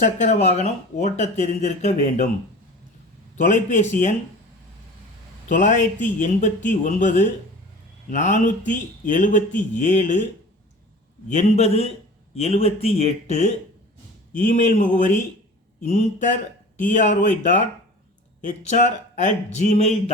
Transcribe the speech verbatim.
சக்கர வாகனம் ஓட்ட தெரிந்திருக்க வேண்டும். தொலைபேசி எண் தொள்ளாயிரத்தி எண்பத்தி ஒன்பது நானூற்றி எழுபத்தி ஏழு எண்பது எழுபத்தி எட்டு. இமெயில் முகவரி inter TRY dot HR at Gmail